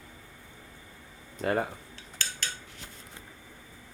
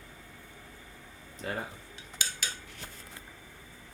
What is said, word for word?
ได้ละ